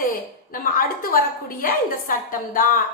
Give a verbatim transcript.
நம்ம அடுத்து வரக்கூடிய இந்த சட்டம் தான்.